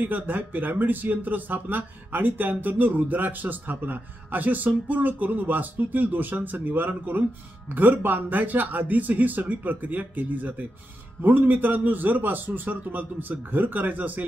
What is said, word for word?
एक अध्याय पिरामिड्स यंत्र स्थापना आणि त्यानंतर रुद्राक्ष स्थापना असे संपूर्ण करून वास्तूतील दोषांचं निवारण करून घर बांधायच्या आधीच ही सगळी प्रक्रिया केली जाते। म्हणून मित्रांनो, जर वास्तूनुसार तुम्हाला तुमचं घर करायचं असेल